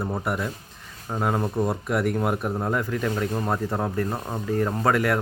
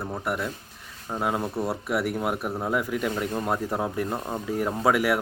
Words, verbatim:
இந்த மோட்டாரை. ஆனால் நமக்கு ஒர்க்கு அதிகமாக இருக்கிறதுனால ஃப்ரீ டைம் கிடைக்கும்போது மாற்றி தரோம் அப்படின்னா, அப்படி ரொம்ப டிலே